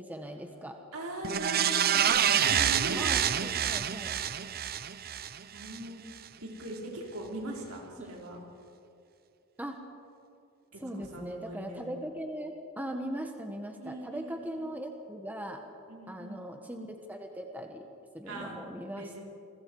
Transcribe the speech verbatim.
じゃないですか。びっくりして結構見ましたそれは。あ、そうですね。だから食べかけのやつ、あ、見ました見ました。食べかけのやつがあの陳列されてたりするのも見ました。